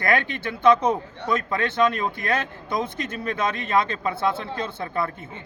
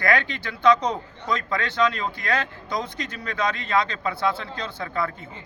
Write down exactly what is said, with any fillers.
शहर की जनता को कोई परेशानी होती है तो उसकी जिम्मेदारी यहाँ के प्रशासन की और सरकार की होगी।